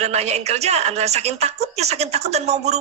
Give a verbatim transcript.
dan nanyain kerjaan, saking takutnya, saking takut dan mau buru